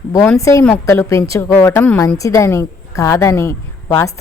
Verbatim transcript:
bonsai మొక్కలు పెంచుకోవటం మంచిదని కాదని వాస్తవం